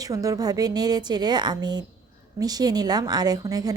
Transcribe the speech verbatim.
সুন্দরভাবে নেড়ে চেড়ে আমি মিশিয়ে নিলাম। আর এখন এখানে